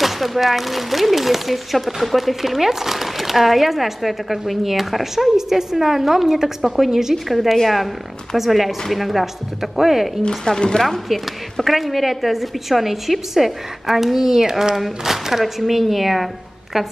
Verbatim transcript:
чтобы они были, если что, под какой-то фильмец. Я знаю, что это как бы не хорошо, естественно, но мне так спокойнее жить, когда я позволяю себе иногда что-то такое и не ставлю в рамки. По крайней мере, это запеченные чипсы, они, короче, менее